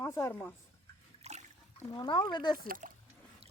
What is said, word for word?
মাছ আর মাছ, নোনাও বেঁধেছে।